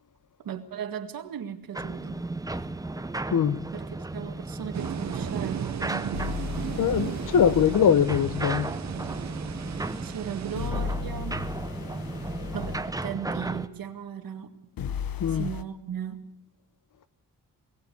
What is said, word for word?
Vabbè, quella da John mi è piaciuta, Mm. perché c'erano persone che conoscevo. Eh, c'era pure Gloria, se non sbaglio. C'era Gloria, vabbè, mettendo Chiara, Mm. Simone.